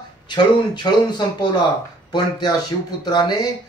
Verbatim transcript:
छळून छळून संपवला, पण त्या शिवपुत्राने